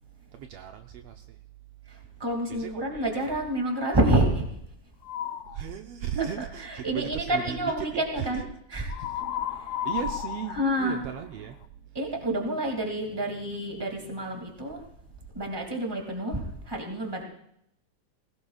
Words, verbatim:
Tapi jarang sih pasti. Kalau musim liburan nggak jarang, memang rame. ini ini kan ini long weekend ya kan? Iya sih. Iya, bentar lagi ya. Ini kan udah mulai dari dari dari semalam itu Banda Aceh udah mulai penuh. Hari ini udah